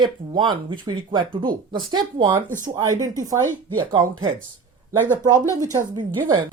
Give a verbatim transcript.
step one, which we require to do. The step one is to identify the account heads. Like the problem which has been given,